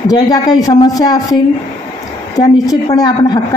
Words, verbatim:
ज्या ज्या काही समस्या असतील त्या निश्चितपणे आपण हक्का